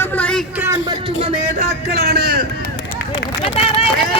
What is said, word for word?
നയിക്കാൻ പറ്റുന്ന നേതാക്കളാണ്.